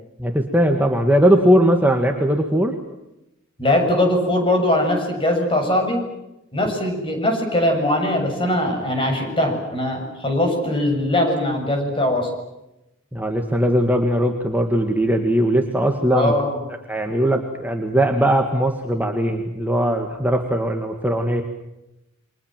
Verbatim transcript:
هتستاهل طبعا، زي جادو فور مثلا. لعبت جادو فور؟ لعبت جاد اوف وور برضو على نفس الجهاز بتاع صاحبي، نفس ال... نفس الكلام، معاناة، بس انا انا عشقتها، انا خلصت اللعبة من على الجهاز بتاعه اصلا. اه لسه نازل راجناروك برضو الجديدة دي، ولسه أصلا اه هيعملوا لك أجزاء بقى في مصر بعدين، اللي هو الحضارة الفرعون- الفرعونية.